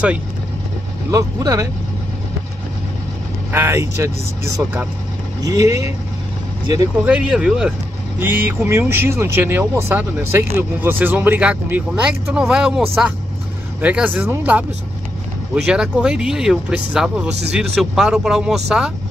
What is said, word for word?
Isso aí. Loucura, né? Ai, tinha deslocado. E dia de correria, viu? E comi um X, não tinha nem almoçado, né? Sei que vocês vão brigar comigo. Como é que tu não vai almoçar? É que às vezes não dá, pessoal. Hoje era correria e eu precisava. Vocês viram, se eu paro para almoçar,